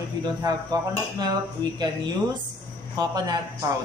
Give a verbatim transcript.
If you don't have coconut milk, we can use coconut powder.